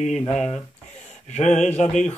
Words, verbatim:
Že zabych